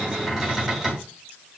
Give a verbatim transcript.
(no speech)